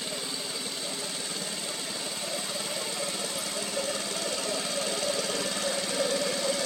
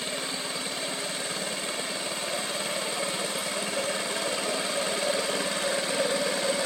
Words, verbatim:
(no speech)